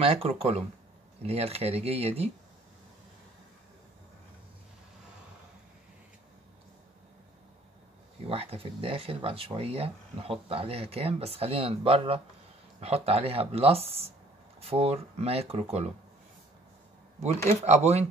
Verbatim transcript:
ماكرو كولوم اللي هي الخارجية دي في واحدة في الداخل، بعد شوية نحط عليها كام، بس خلينا لبره نحط عليها بلس فور مايكرو كولوم. بقول if a point